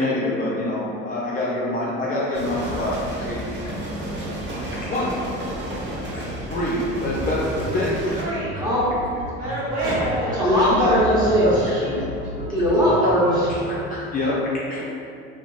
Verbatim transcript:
Negative, but you know, I, I gotta get my, I gotta get my spot. One, three, that's better. Six. Oh, it's a lot better than six. The a lot better. Yeah.